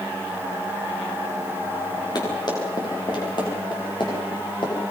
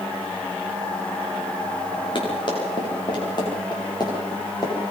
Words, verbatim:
(no speech)